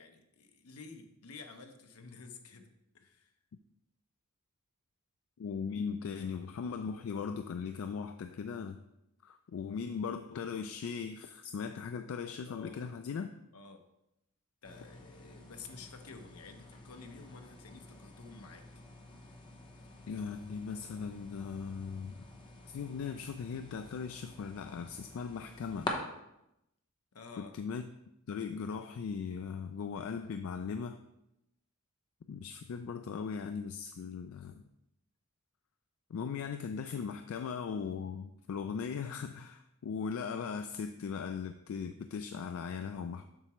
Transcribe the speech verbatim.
يعني ليه ليه عملت في الناس كده؟ ومين تاني؟ محمد محي برضو كان ليه كام واحدة كده. ومين برضو؟ طارق الشيخ، سمعت حاجة لطارق الشيخ قبل كده حزينة؟ اه، ده بس مش فاكرهم، يعني انت فكرني بيهم وانا هتلاقيني افتكرتهم معاك. يعني مثلا آه، في أغنية مش فاكر هي بتاعت طارق الشيخ ولا لأ، بس اسمها المحكمة. كنت اه، ماشي في طريق جراحي آه، جوه قلبي معلمة. مش فاكر برضو قوي يعني، بس ال- المهم يعني كان داخل محكمة وفي الأغنية ولقى بقى الست بقى اللي بت- بتشقى على عيالها